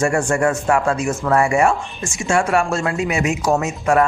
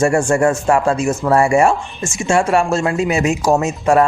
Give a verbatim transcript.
जगह जगह स्थापना दिवस मनाया गया। इसके तहत रामगंज मंडी में भी कौमी तरह